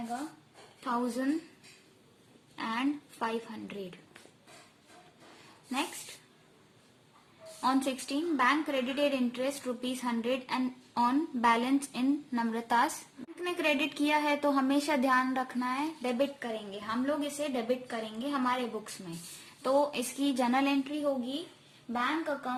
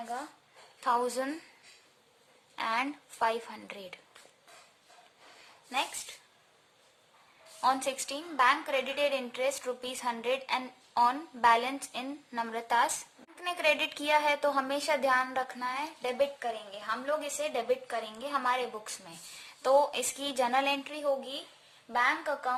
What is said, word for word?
thousand and five hundred. Next, on sixteen, bank credited interest rupees hundred and on balance in Namrata's. Bank ने credit किया है तो हमेशा ध्यान रखना है डेबिट करेंगे, हम लोग इसे डेबिट करेंगे हमारे बुक्स में। तो इसकी जर्नल एंट्री होगी बैंक अकाउंट